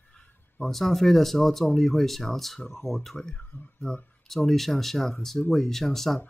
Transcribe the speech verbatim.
往上飞的时候重力会想要扯后腿，那重力向下，可是位移向上，